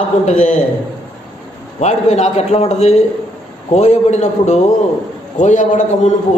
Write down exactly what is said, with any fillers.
ఆకు ఉంటుంది, వాడిపోయిన ఆకు ఎట్లా ఉంటుంది? కోయబడినప్పుడు కోయబడక మునుపు